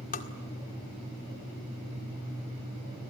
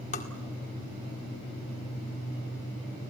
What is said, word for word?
(no speech)